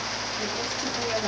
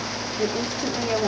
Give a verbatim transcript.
You're instantly